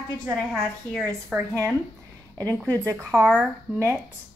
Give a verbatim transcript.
package that I have here is for him. It includes a car mitt,